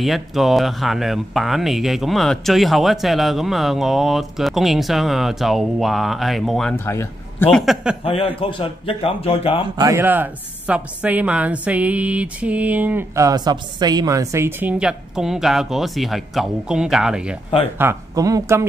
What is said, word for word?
一個限量版嚟嘅，咁啊最後一隻啦，咁啊我嘅供應商啊就話誒冇眼睇啊。好，係啊，確實一減再減。係啦，十四萬四千誒十四萬四千一公價嗰時係舊公價嚟嘅。係嚇，咁今日。